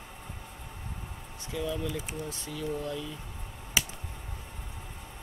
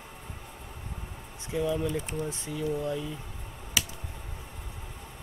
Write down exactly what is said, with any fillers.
इसके बाद मैं लिखूँगा सी ओ आई